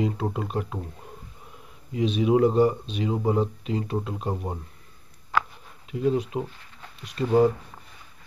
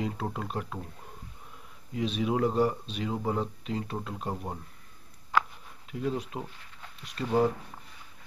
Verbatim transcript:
तीन टोटल का टू, ये ज़ीरो लगा, ज़ीरो बना तीन टोटल का वन। ठीक है दोस्तों, उसके बाद